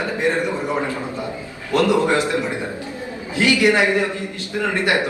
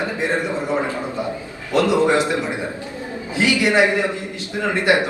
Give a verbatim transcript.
ಬೇರೆಯವರಿಗೆ ವರ್ಗಾವಣೆ ಮಾಡುವಂತ ಒಂದು ವ್ಯವಸ್ಥೆ ಮಾಡಿದ್ದಾರೆ. ಹೀಗೇನಾಗಿದೆ ಇಷ್ಟು ದಿನ ನಡೀತಾ ಇತ್ತು.